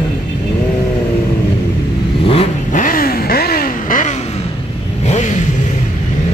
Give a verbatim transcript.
(no speech)